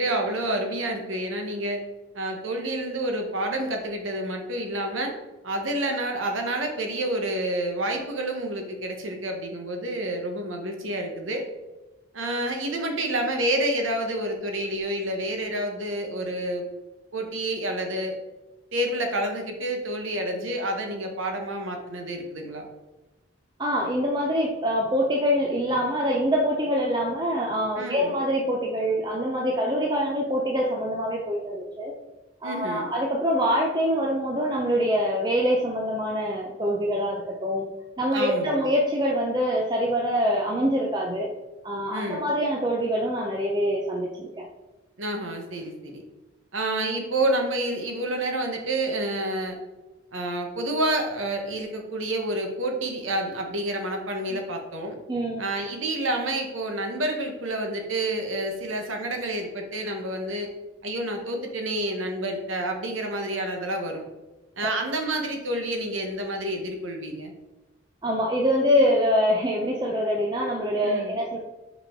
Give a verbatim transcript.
அவ்வளோ அருமையா இருக்கு. ஏன்னா நீங்க அ தோல்வியிலிருந்து ஒரு பாடம் கத்துக்கிட்டது மட்டும் இல்லாம, அதுல நா அதனால பெரிய ஒரு வாய்ப்புகளும் உங்களுக்கு கிடைச்சிருக்கு அப்படிங்கும்போது ரொம்ப மகிழ்ச்சியா இருக்குது. ஆ இது மட்டும் இல்லாம வேற ஏதாவது ஒரு துறையிலயோ, இல்ல வேற ஏதாவது ஒரு போட்டி அல்லது தேர்வுல கலந்துக்கிட்டு தோல்வி அடைஞ்சு, அத நீங்க பாடமா மாத்துனது இருக்குதுங்களா? ஆ இந்த மாதிரி அ போட்டிகள் இல்லாம, அத இந்த போட்டிகள் இல்லாம, அ வேறு ம். மாதிரி போட்டிகள், அந்த மாதிரி கல்லூரி காலங்கள் போட்டிகள் சம்மந்தமாவே போயிட்டு இருந்துச்சு. ஆ ம்ஹ்ம். அதுக்கப்புறம் வாழ்க்கைன்னு வரும்போது நம்மளுடைய வேலை சம்பந்தமான தோல்விகளா இருக்கட்டும், நம்ம எடுத்த ஆமா. முயற்சிகள் வந்து சரிவர அமைஞ்சிருக்காது. ஆ அந்த ம். மாதிரியான தோல்விகளும் நான் நெறையவே சந்திச்சிருக்கேன். ஆஹா. சரி, சரி. ஆ இப்போ நம்ம இ இவ்வளோ நேரம் வந்துட்டு அ ஆ பொதுவா அ இருக்கக்கூடிய ஒரு போட்டி அ அப்படிங்கிற மனப்பான்மையில பார்த்தோம். ஆ ம். இது இல்லாம இப்போ நண்பர்களுக்குள்ள வந்துட்டு அ சில சங்கடங்கள் ஏற்பட்டு நம்ம வந்து, "ஐயோ! நான் தோத்துட்டேனே என் நண்பர்ட்ட" அப்படிங்கிற மாதிரியானதெல்லாம் வரும். அ அந்த மாதிரி தோல்விய நீங்க எந்த மாதிரி எதிர்கொள்வீங்க? ஆமா. இது வந்து அ எப்படி சொல்றது அப்படின்னா, நம்மளுடைய ம். என்ன சொல்றது?